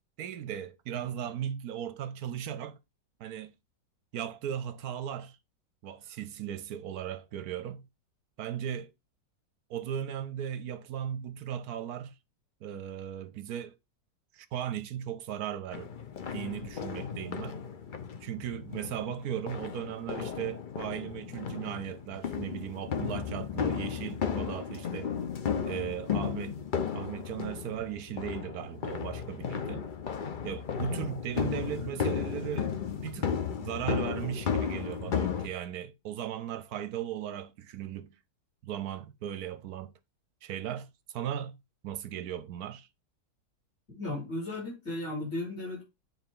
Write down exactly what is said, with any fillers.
değil de biraz daha MIT'le ortak çalışarak hani yaptığı hatalar va- silsilesi olarak görüyorum. Bence o dönemde yapılan bu tür hatalar e, bize şu an için çok zarar verdiğini düşünmekteyim ben. Çünkü mesela bakıyorum o dönemler işte faili meçhul cinayetler, ne bileyim Abdullah Çatlı, Yeşil, bu kadar işte e, Ahmet Ahmet Can Ersever Yeşil değildi galiba, o başka biriydi. Ya bu tür derin devlet meseleleri bir tık zarar vermiş gibi geliyor bana ülke. Yani o zamanlar faydalı olarak düşünülüp bu zaman böyle yapılan şeyler. Sana nasıl geliyor bunlar? Hocam özellikle yani bu derin devlet